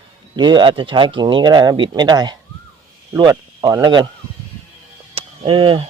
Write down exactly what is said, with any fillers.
หรืออาจจะใช้กิ่งนี้ก็ได้นะบิดไม่ได้ลวดอ่อนเหลือเกินเออ